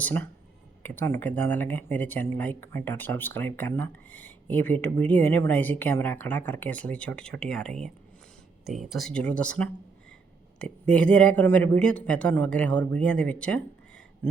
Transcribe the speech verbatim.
ਦੱਸਣਾ ਕਿ ਤੁਹਾਨੂੰ ਕਿੱਦਾਂ ਦਾ ਲੱਗੇ। ਮੇਰੇ ਚੈਨਲ ਲਾਈਕ ਕਮੈਂਟ ਔਰ ਸਬਸਕ੍ਰਾਈਬ ਕਰਨਾ। ਇਹ ਫਿਟ ਵੀਡੀਓ ਇਹਨੇ ਬਣਾਈ ਸੀ ਕੈਮਰਾ ਖੜਾ ਕਰਕੇ, ਇਸ ਲਈ ਛੋਟੀ ਛੋਟੀ ਆ ਰਹੀ ਹੈ, ਤੇ ਤੁਸੀਂ ਜ਼ਰੂਰ ਦੱਸਣਾ। ਤੇ ਦੇਖਦੇ ਰਹਿਆ ਕਰੋ ਮੇਰੇ ਵੀਡੀਓ, ਤੇ ਮੈਂ ਤੁਹਾਨੂੰ ਅੱਗੇ ਹੋਰ ਵੀਡੀਓ ਦੇ ਵਿੱਚ